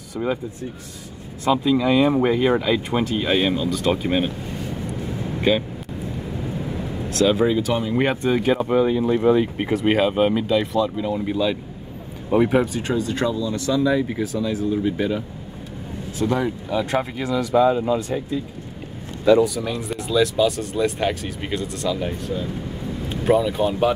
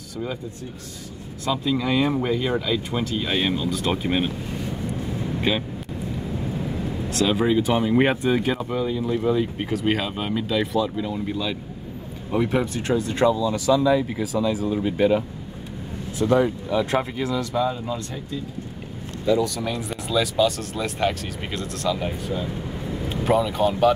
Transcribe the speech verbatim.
So we left at six something a m We're here at eight twenty a m I'll just document it. Okay. So very good timing. We had to get up early and leave early because we have a midday flight. We don't want to be late. But we purposely chose to travel on a Sunday because Sunday's a little bit better. So though uh, traffic isn't as bad and not as hectic, that also means there's less buses, less taxis because it's a Sunday. So pro and a con. But